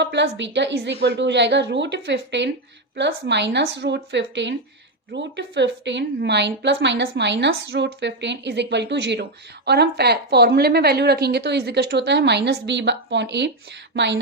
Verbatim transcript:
Plus beta is equal to हो जाएगा root fifteen plus minus root fifteen, root fifteen mine plus minus minus root fifteen is equal to zero. और हम फॉर्मूले में value रखेंगे तो इज इक्वल टू होता है माइनस बी अपॉन ए माइनस